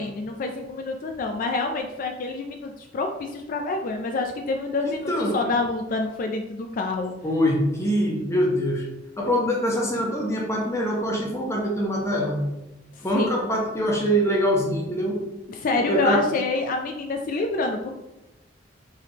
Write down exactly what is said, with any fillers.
Não foi cinco minutos não, mas realmente foi aqueles minutos propícios pra vergonha. Mas acho que teve uns dois então, minutos só da luta, não foi dentro do carro. Foi, que, meu Deus. A prova dessa cena todinha, a parte melhor que eu achei foi o cara tentando matar ela. Foi a única parte que eu achei legalzinho, entendeu? Sério, eu, eu achei a menina se livrando.